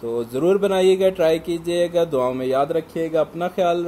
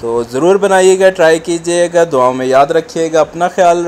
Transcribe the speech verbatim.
तो ज़रूर बनाइएगा, ट्राई कीजिएगा, दुआओं में याद रखिएगा, अपना ख्याल